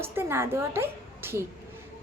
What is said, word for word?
বসতে না দেওয়াটাই ঠিক।